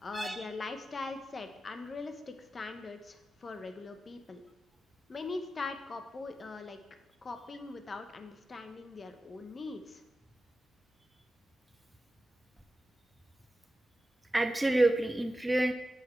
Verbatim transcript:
Uh, their lifestyle set unrealistic standards for regular people. Many start copo- uh, like copying without understanding their own needs. Absolutely. Influence.